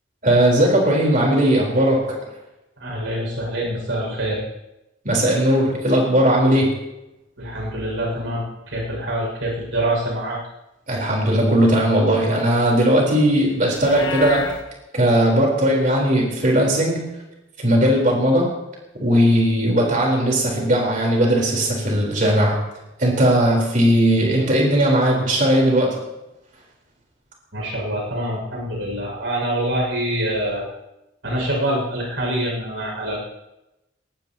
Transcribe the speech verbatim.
آه، ازيك يا ابراهيم؟ عامل ايه؟ اخبارك؟ أهلين وسهلين، مساء الخير. مساء النور، ايه الاخبار؟ عامل ايه؟ الحمد لله تمام. كيف الحال؟ كيف الدراسة معك؟ الحمد لله كله تمام والله. انا دلوقتي بشتغل كده كبارت تايم، يعني فريلانسنج في مجال البرمجه، و- وبتعلم لسه في الجامعه، يعني بدرس لسه في الجامعه. انت في انت ايه الدنيا معاك؟ بتشتغل ايه دلوقتي؟ ما شاء الله تمام الحمد لله. أنا والله آه، أنا شغال حاليا. أنا على